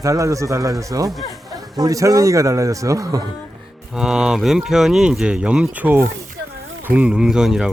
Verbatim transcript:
달라졌어 달라졌어. 우리 철민이가 달라졌어. 아, 왼편이 이제 염초 북능선이라고